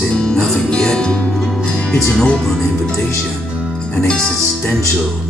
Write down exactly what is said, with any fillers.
Nothing yet. It's an open invitation, an existential